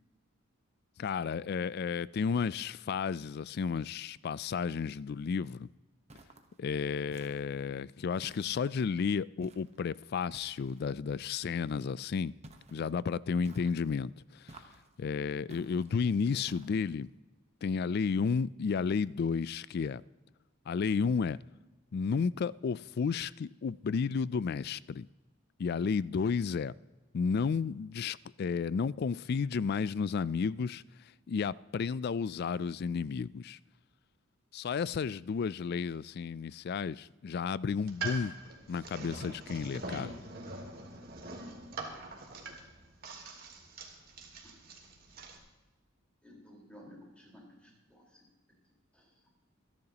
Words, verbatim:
Cara, é- é, tem umas fases, assim, umas passagens do livro é, que eu acho que só de ler o, o prefácio das, das cenas, assim, já dá para ter um entendimento. É, eu, eu, do início dele, tem a Lei um e a Lei dois, que é... A Lei um é: nunca ofusque o brilho do mestre. E a Lei dois é: não, des- é, não confie demais nos amigos e aprenda a usar os inimigos. Só essas duas leis assim iniciais já abrem um boom na cabeça de quem lê, cara. Então, meu amigo, tira uma tosse.